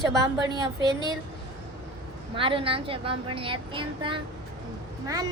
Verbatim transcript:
છે બાંભણિયા ફેનિલ. મારું નામ છે બાંભણિયા અત્યંતા.